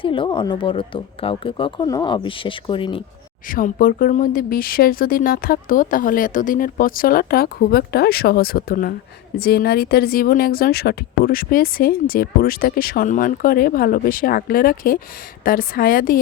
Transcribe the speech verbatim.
আসছিল অনবরত, কাউকে কখনো অবিশ্বাস করিনি। সম্পর্কের মধ্যে বিশ্বাস যদি না থাকতো তাহলে এতদিনের পথ চলাটা খুব একটা সহজ হতো না। যে নারী তার জীবনে একজন সঠিক পুরুষ পেয়েছে, যে পুরুষ তাকে সম্মান করে, ভালোবেসে আগলে রাখে, তার ছায়া দিয়ে